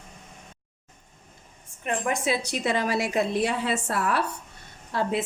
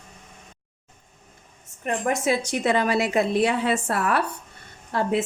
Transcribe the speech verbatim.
Scrubber से अच्छी तरह मैंने कर लिया है साफ़। अब